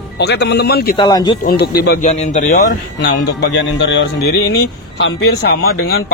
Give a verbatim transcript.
Oke teman-teman, kita lanjut untuk di bagian interior. Nah, untuk bagian interior sendiri ini hampir sama dengan